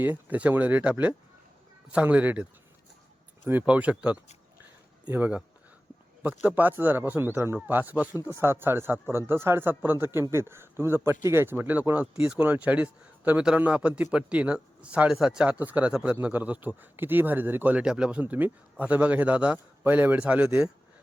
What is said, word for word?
आहे, त्याच्यामुळे रेट आपले चांगले रेट आहेत. तुम्ही पाहू शकतात. हे बघा फक्त पाच हजारापासून मित्रांनो, पाचपासून तर सात साडेसातपर्यंत साडेसातपर्यंत किमतीत तुम्ही जर पट्टी घ्यायची म्हटली ना कोणाला तीस कोणाला चाळीस, तर मित्रांनो आपण ती पट्टी ना साडेसातच्या आतच करायचा प्रयत्न करत असतो. कितीही भारी जरी क्वालिटी आपल्यापासून तुम्ही. आता बघा हे दादा पहिल्या वेळेस आले होते,